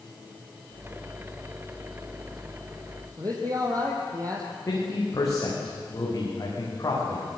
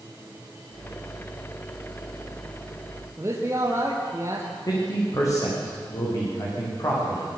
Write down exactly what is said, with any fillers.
Will this be all right? He asked. fifty percent will be, I think, profitable.